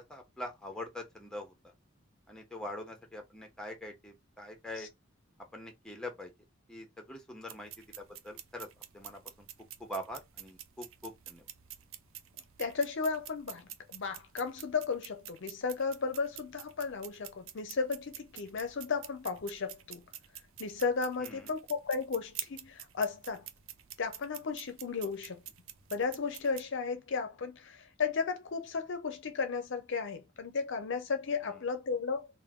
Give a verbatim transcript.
कसा आपला आवडता छंद होता आणि ते वाढवण्यासाठी आपण काय काय टिप्स काय काय आपण केलं पाहिजे, ही सगळी सुंदर माहिती दिल्याबद्दल खरंच आपल्या मनापासून खूप खूप आभार आणि खूप खूप धन्यवाद. त्याच्याशिवाय आपण बांध बागकाम सुद्धा करू शकतो. निसर्गाबरोबर सुद्धा आपण राहू शकतो. निसर्गाची ती किमया सुद्धा आपण पाहू शकतो. निसर्गामध्ये हम्म, पण खूप काही गोष्टी असतात. त्या पण आपण शिकून घेऊ शकतो. बऱ्याच गोष्टी अशा आहेत, की आपण या जगात खूप साऱ्या गोष्टी करण्यासारख्या आहेत. पण ते करण्यासाठी हम्म, आपलं तेवढं